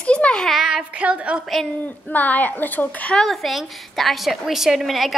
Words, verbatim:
Excuse my hair, I've curled up in my little curler thing that I showed we showed a minute ago.